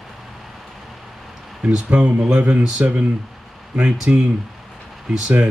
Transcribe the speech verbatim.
In his poem eleven seven nineteen, he said,